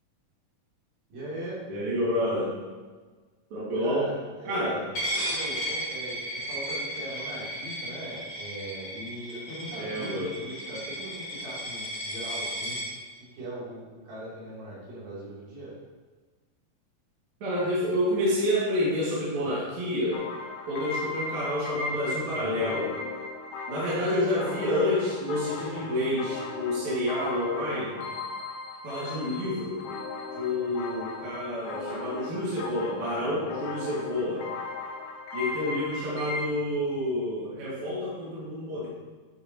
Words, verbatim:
E aí? E aí, meu brother? Tranquilão? É, Cara, é, então, é, você falou pra mim que você é massagista, né? É, e eu tenho muita dúvida lembro. sobre isso, cara. Tem como você explicar, assim, geral, assim, o que que é o, o cara defender a monarquia no Brasil hoje em dia? Cara, eu eu comecei a aprender sobre monarquia quando eu descobri um canal chamado Brasil Paralelo. Na verdade, eu já via antes, no sentido inglês, um seriado online que fala de um livro de um cara chamado Júlio Cebola, Barão Júlio Cebola. E ele tem um livro chamado Revolta contra o Mundo Moderno.